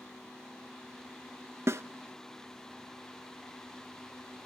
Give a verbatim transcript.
(no speech)